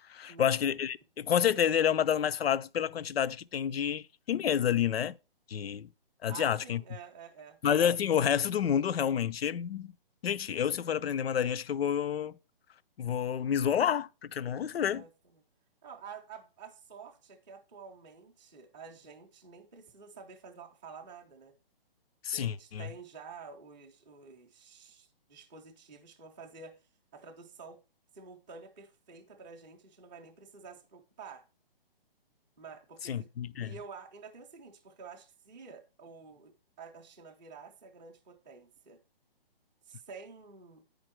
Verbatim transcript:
Eu acho que, ele, ele- com certeza, ele é uma das mais faladas pela quantidade que tem de chinesa ali, né? De Ah, asiático, sim, é, enfim. é, é. Mas, assim, o resto do mundo, realmente... Gente, eu, se eu for aprender mandarim, acho que eu vou, vou me isolar, porque eu não vou saber. É, também. Não, a, a, a sorte é que atualmente a gente nem precisa saber fazer, falar nada, né? Que a Sim, gente tem já os, os dispositivos que vão fazer a tradução simultânea perfeita pra gente, a gente não vai nem precisar se preocupar. Mas, sim. porque, e É. eu ainda tem o seguinte, porque eu acho que se o, a, a China virasse a grande potência sem